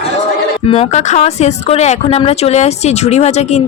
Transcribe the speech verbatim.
মকা খাওয়া শেষ করে এখন আমরা চলে আসছি ঝুড়ি ভাজা কিনতে।